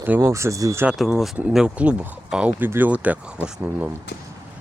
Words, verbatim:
Знайомився з дівчатами не в клубах, а у бібліотеках в основному.